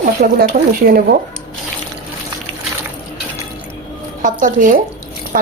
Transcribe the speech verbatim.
মশলাগুলো এখন মিশিয়ে নেব। হাতটা ধুয়ে